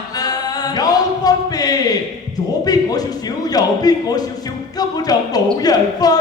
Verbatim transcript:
有分別，左邊嗰少少，右邊嗰少少，根本就冇人分。